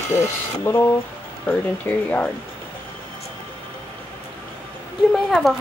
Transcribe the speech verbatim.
this little bird into your yard. You may have a